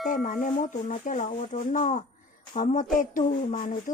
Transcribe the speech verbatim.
แต่มาในโมตุนมาเจ้าหล่อวัดนอขอโมเตตูมาหนู